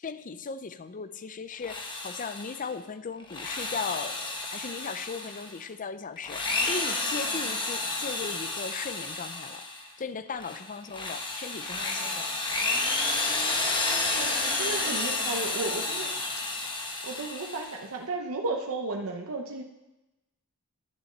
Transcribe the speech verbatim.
身体休息程度其实是好像冥想五分钟抵睡觉，还是冥想十五分钟抵睡觉一小时，所以你接近于进进入一个睡眠状态了，所以你的大脑是放松的，身体是放松的。真的很厉害，我我我都无法想象。但如果说我能够进